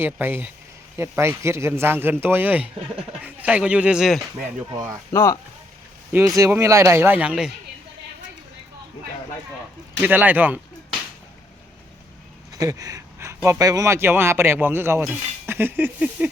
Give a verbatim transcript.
เฮ็ดไปเฮ็ดไปเฮ็ดเกินสร้างเกินตัวเอ้ยใครก็อยู่ซื่อๆแม่นอยู่พอเนาะอยู่ซื่อบ่มีรายได้รายหยังเด้มีแต่รายทองมีแต่รายทองว่าไปบ่มาเกี่ยวมาหาปลาแดกบองคือเก่าว่าซั่น